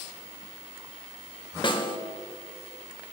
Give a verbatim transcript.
(no speech)